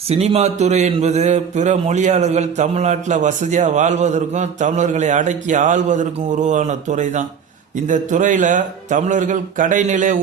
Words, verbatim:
Cinema துறை என்பது பிற மொழியாளர்கள் தமிழ்நாட்டில் வசதியாக வாழ்வதற்கும் தமிழர்களை அடக்கி ஆள்வதற்கும் உருவான துறை தான். இந்த துறையில் தமிழர்கள் கடைநிலை